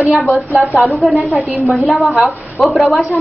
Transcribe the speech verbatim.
या बसला चालू करण्यासाठी महिला वाहक व प्रवाशांना